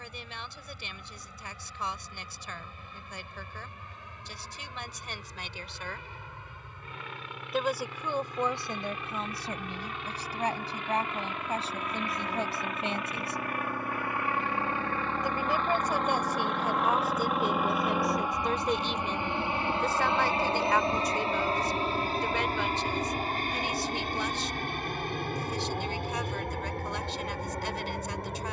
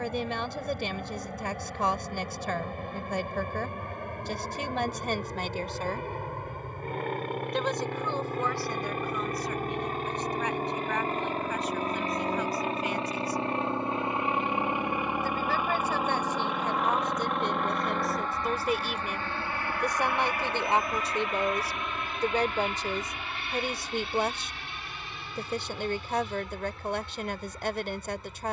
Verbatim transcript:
"For the amount of the damages the tax costs next term," replied Perker. "Just two months hence, my dear sir." There was a cruel force in their calm certainty which threatened to grapple and crush her flimsy hopes and fancies. The remembrance of that scene had often been with him since Thursday evening. The sunlight through the apple tree boughs, the red bunches, Hetty's sweet blush, sufficiently recovered the recollection of his evidence at the trial.